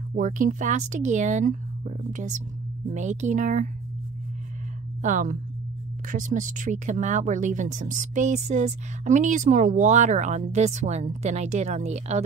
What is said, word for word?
working fast again. We're just making our um, Christmas tree come out. We're leaving some spaces. I'm going to use more water on this one than I did on the other